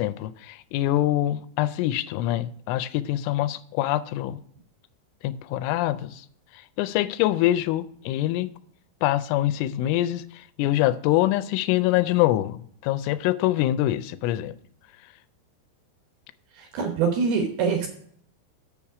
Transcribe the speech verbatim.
exemplo, eu assisto, né? Acho que tem só umas quatro temporadas. Eu sei que eu vejo ele, passa uns seis meses e eu já tô, né, assistindo, né, de novo. Então sempre eu tô vendo esse, por exemplo. Cara, pior que é,